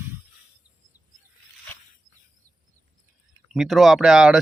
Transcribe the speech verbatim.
મિત્રો આપણે આ